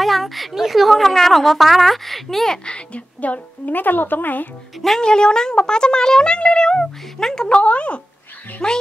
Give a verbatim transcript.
ยังนี่คือห้องทำงานของป๊าป๊านะนี่เดี๋ยวเดี๋ยวแม่จะหลบตรงไหนนั่งเร็วๆนั่งป๊าป๊าจะมาเร็วนั่งเร็วๆนั่งกับน้องไม่